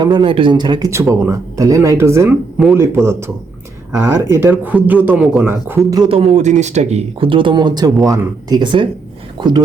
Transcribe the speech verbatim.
আমরা নাইট্রোজেন ছাড়া কিচ্ছু পাবো না। তাহলে নাইট্রোজেন মৌলিক পদার্থ। আর এটার ক্ষুদ্রতম কণা, ক্ষুদ্রতম জিনিসটা কি? ক্ষুদ্রতম হচ্ছে ওয়ান, ঠিক আছে? ক্ষুদ্র